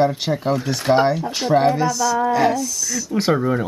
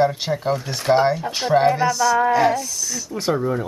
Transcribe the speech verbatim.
Gotta check out this guy, Travis S. I'm gonna start ruining it.